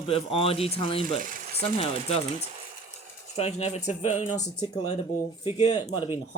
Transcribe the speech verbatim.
A bit of eye detailing, but somehow it doesn't. Strange enough, it's a very nice articulatable figure. It might have been